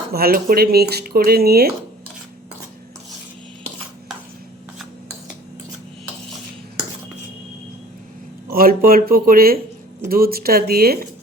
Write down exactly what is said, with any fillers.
ভালো করে মিক্সড করে নিয়ে অল্প অল্প করে দুধটা দিয়ে